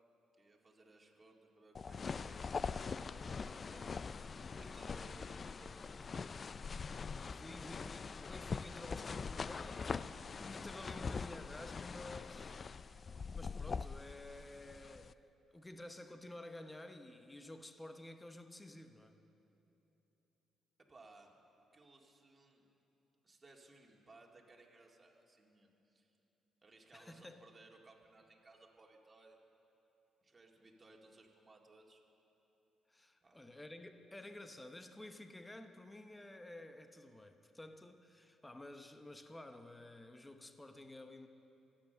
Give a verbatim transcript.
ia fazer as contas. Mas pronto, é... o que interessa é continuar a ganhar e, e o jogo Sporting é que é o jogo decisivo, não é? Epá, aquilo se, se desse um empate é que era engraçado, assim, arriscava-se a perder o campeonato em casa para o Vitória, os gajos do Vitória estão-se a espumar todos. Ah. Olha, era, era engraçado, desde que o Benfica ganhe, por mim é, é, é tudo bem, portanto, pá, mas, mas claro, é, o jogo Sporting é ali